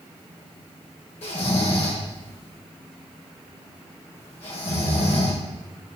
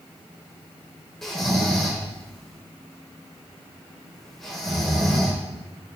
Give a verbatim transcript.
(no speech)